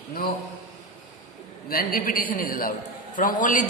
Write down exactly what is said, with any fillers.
No, when repetition is allowed. From only